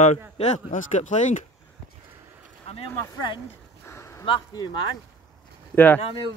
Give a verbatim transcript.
So, yeah, let's get playing. I'm here with my friend, Matthew, man. Yeah. And I'm here with